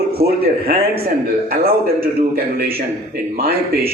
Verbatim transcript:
hold their hands and allow them to do cannulation in my patient.